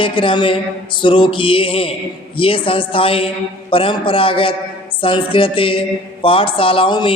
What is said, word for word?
कार्यक्रम शुरू किए हैं। ये संस्थाएं परंपरागत संस्कृत पाठशालाओं में